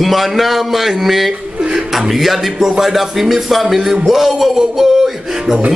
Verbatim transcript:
Man now mind me, I'm here the provider for me family. Whoa, whoa, whoa, whoa. No